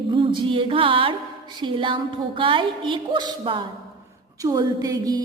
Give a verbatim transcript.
গুঁজিয়ে ঘাড় সেলাম ঠোকায় একুশ বার। চলতে গিয়ে